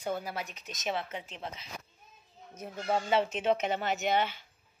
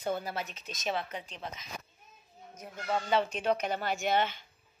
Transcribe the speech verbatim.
सवर्ण माझी किती सेवा करते बघा. झेंडू बाम लावते डोक्याला माझ्या.